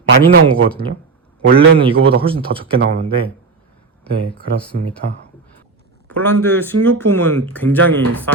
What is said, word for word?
많이 나온 거거든요. 원래는 이거보다 훨씬 더 적게 나오는데 네, 그렇습니다. 폴란드 식료품은 굉장히 싸